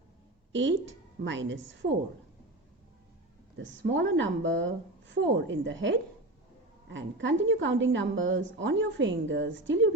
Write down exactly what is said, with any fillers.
eight minus four. The smaller number four in the head, and continue counting numbers on your fingers till you